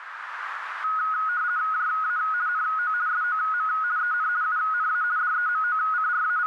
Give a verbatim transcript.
(no speech)